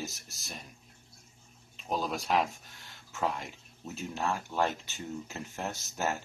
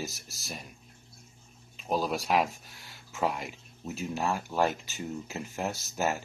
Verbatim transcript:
is sin. All of us have pride. We do not like to confess that